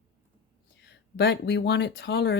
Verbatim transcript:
but we want it taller